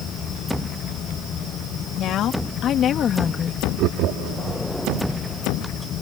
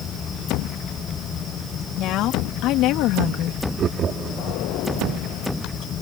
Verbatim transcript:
Now, I never hungry.